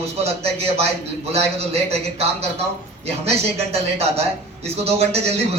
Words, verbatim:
उसको लगता है कि ये भाई बुलाएगा तो लेट है, कि काम करता हूँ ये हमेशा एक घंटा लेट आता है, इसको दो घंटे जल्दी